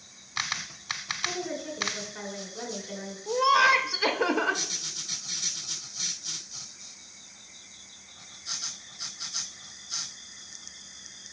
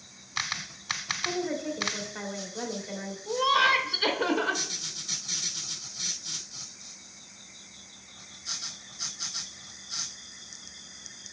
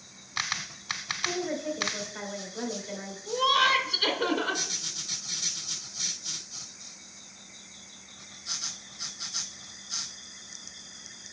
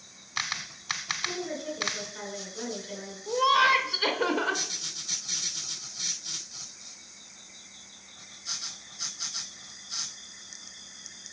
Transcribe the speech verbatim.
I think the chicken goes by way of running tonight. What?